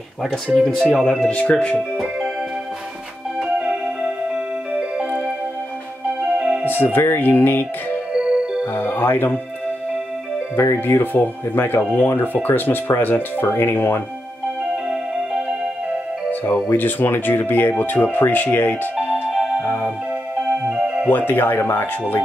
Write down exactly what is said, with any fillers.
Like I said, you can see all that in the description. This is a very unique uh, item. Very beautiful. It'd make a wonderful Christmas present for anyone. So we just wanted you to be able to appreciate um, what the item actually